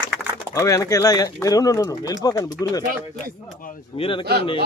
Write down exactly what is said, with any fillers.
వెనక ఎలా మీరు వెళ్ళిపోకండి గురుగారు, మీరు వెనకండి.